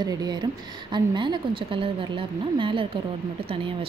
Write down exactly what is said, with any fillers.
Ready ஆயிரும். And மேலே கொஞ்சம் கலர் வரல அப்படின்னா மேலே இருக்க ரோட் மட்டும் தனியாக வச்சு